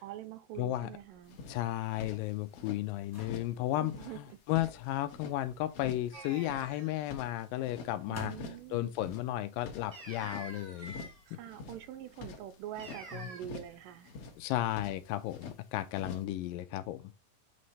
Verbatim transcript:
อ๋อเลยมาคุยเมื่อวาใช่นไหมคะใช่เลยมาคุยหน่อยหนึ่งเพราะว่าเมื่อเช้ากลางวันก็ไปซื้อยาให้แม่มาก็เลยกลับมาอืโดนฝนมมาหน่อยก็หลับยาวเลยค่ะโอ้ช่วงนี้ฝนตกด้วยอากาศกำลังดีเลยค่ะใช่ครับผมอากาศกำลังดีเลยครับผม